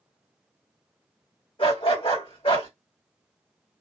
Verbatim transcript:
(no speech)